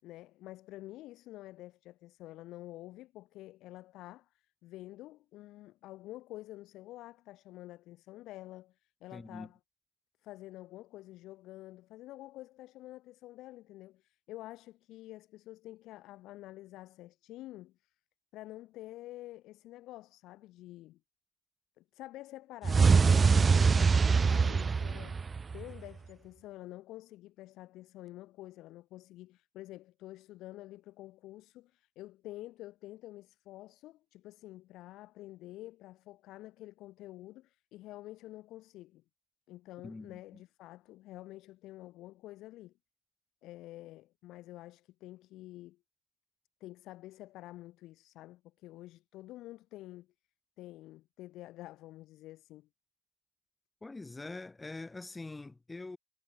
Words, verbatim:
né? Mas para mim isso não é déficit de atenção, ela não ouve porque ela tá vendo um, alguma coisa no celular que tá chamando a atenção dela, ela Entendi. tá fazendo alguma coisa, jogando, fazendo alguma coisa que tá chamando a atenção dela, entendeu? Eu acho que as pessoas têm que a- a- analisar certinho para não ter esse negócio, sabe? De saber separar. Tipo assim, ter um déficit de atenção, ela não conseguir prestar atenção em uma coisa, ela não conseguir, por exemplo, estou estudando ali para o concurso, eu tento, eu tento, eu me esforço, tipo assim, para aprender, para focar naquele conteúdo e realmente eu não consigo. Então, né, Uhum. de fato, realmente eu tenho alguma coisa ali. É, mas eu acho que tem que tem que saber separar muito isso, sabe? Porque hoje todo mundo tem tem T D A H, vamos dizer assim. Pois é, é assim, eu